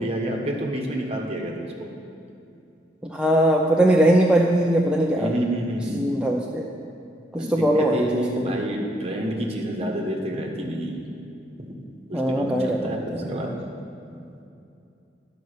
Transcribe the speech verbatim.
या या फिर तो बीच में निकाल दिया गया था उसको। हाँ पता नहीं रह नहीं पा रही थी या पता नहीं क्या हम्म हम्म हम्म हम्म। सीन था उसके। कुछ तो लेकिन प्रॉब्लम आ कहते रही थी उसके हैं लिए। भाई ट्रेंड की चीजें ज्यादा देर तक रहती नहीं, कुछ हाँ दिनों तक कहाँ ही रह चलता है पाती उसके बाद। है।